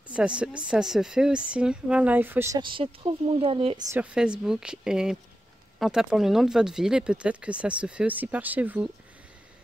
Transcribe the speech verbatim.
Ça se, ça se fait aussi. Voilà, il faut chercher Trouve mon galet sur Facebook et en tapant le nom de votre ville et peut-être que ça se fait aussi par chez vous.